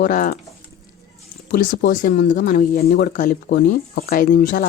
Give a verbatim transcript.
కూర పులుసు పోసే ముందుగా మనం ఇవన్నీ కూడా కలుపుకొని ఒక ఐదు నిమిషాలు